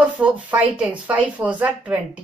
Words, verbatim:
four, five times. five fours are twenty.